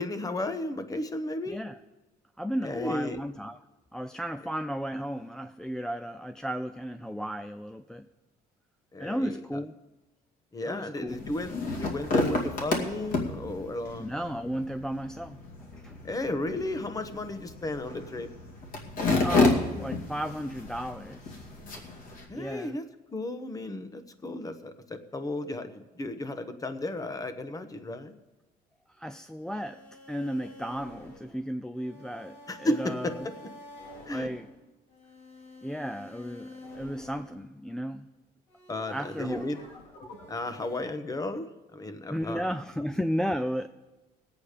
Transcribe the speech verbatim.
Maybe Hawaii on vacation, maybe? Yeah. I've been to hey. Hawaii one time. I was trying to find my way home, and I figured I'd uh, I'd try looking in Hawaii a little bit. And hey. It was cool. Yeah. Was did, cool. did you went you went there with your family or? Uh... No, I went there by myself. Hey, really? How much money did you spend on the trip? Uh, like five hundred dollars. Hey, yeah. That's cool. I mean, that's cool. That's acceptable. You had, you, you had a good time there, I, I can imagine, right? I slept in a McDonald's, if you can believe that. It, uh, like, yeah, it was, it was something, you know? Uh, After did you meet a Hawaiian girl? I mean, uh, no, no.